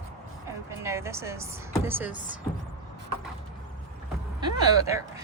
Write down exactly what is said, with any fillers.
open. No, this is, this is, oh, there,